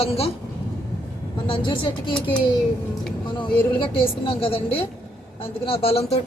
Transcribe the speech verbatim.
మన నంజూరు చెట్టుకి మనం ఎరువులుగా వేసుకున్నాం కదండి, అందుకని ఆ బలంతో